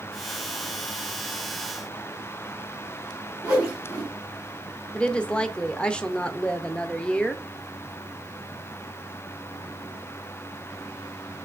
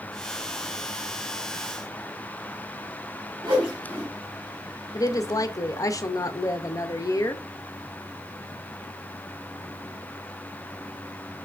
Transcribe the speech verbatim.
But it is likely I shall not live another year.